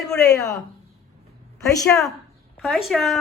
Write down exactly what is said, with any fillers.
Buraya. Paşa. Paşa.